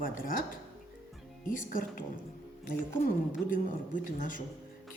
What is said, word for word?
квадрат із картону, на якому ми будемо робити нашу